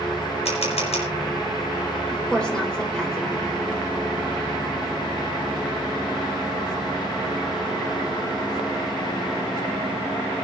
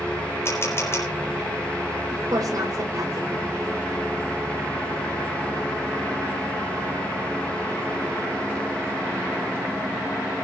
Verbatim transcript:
Of course not, said Patsy.